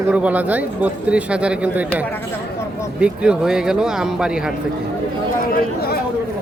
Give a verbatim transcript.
গরু বলা যায় বত্রিশ হাজারে কিন্তু এটা বিক্রি হয়ে গেল আমবাড়ি হাট থেকে।